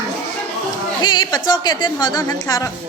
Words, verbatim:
Hi, pa cho ke ten ho don han thla ro.